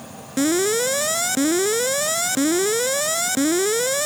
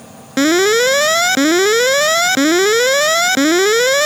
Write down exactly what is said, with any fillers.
(no speech)